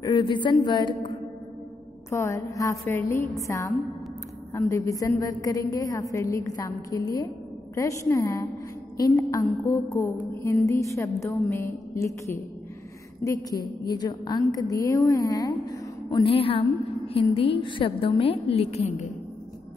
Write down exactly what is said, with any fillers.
Revision work for half yearly exam. हम revision work करेंगे half yearly exam के लिए। प्रश्न है, इन अंकों को हिंदी शब्दों में लिखिए। देखिए, ये जो अंक दिए हुए हैं उन्हें हम हिंदी शब्दों में लिखेंगे।